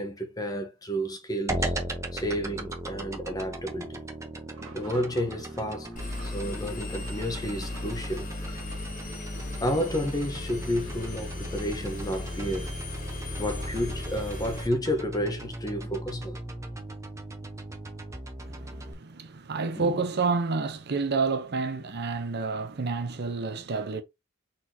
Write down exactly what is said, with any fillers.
and prepare through skills, saving, and adaptability. The world changes fast, so learning continuously is crucial. Our twenties should be full of preparation, not fear. What future, uh, what future preparations do you focus on? I focus on uh, skill development and uh, financial uh, stability.